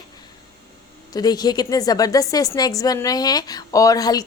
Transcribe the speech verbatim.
तो देखिए कितने ज़बरदस्त से स्नैक्स बन रहे हैं और हल्के